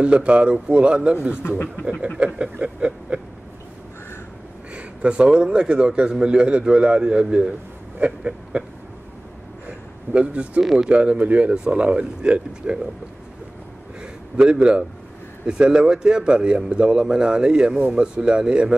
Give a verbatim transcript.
اللي بارو أنا بيستون تصور منا كده وكاس مليون دولار أبيه بس بيستون وكان مليون الصلاة والزيادة في ده إبراهيم يسلوتي بريم دولة منانية مو مسؤولانية